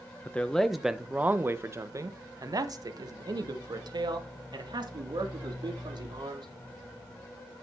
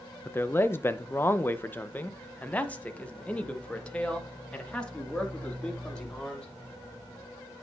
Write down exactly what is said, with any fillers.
with their legs bent the wrong way for jumping, and that stick isn't any good for a tail, and it has to be worked with those big clumsy arms.